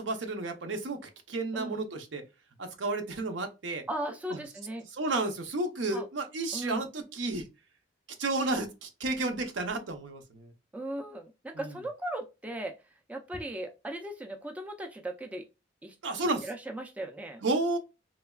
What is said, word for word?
飛ばせるのがやっぱね、すごく危険なものとして扱われてるのもあって、ああ、そうま、ですね。そうなんですよ。すごく、そま、一う。種あのうん。時、貴重なき経験をできたなと思いますね。うーん。なんかそのうん。頃って、やっぱりあれですよね、子供たちだけでいあ、そうなんす。いてらっしゃいましたよね。ほお。